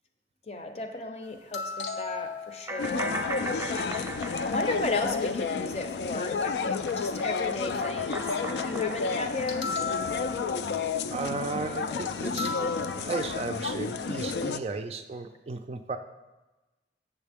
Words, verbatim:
Yeah, it definitely helps with that for sure. I wonder what else we could use it for, like, just everyday things. Do you have any ideas? Ah, che cosa pensarci? Io sarei in compa